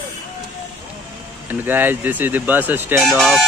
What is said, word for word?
And guys, this is the bus stand of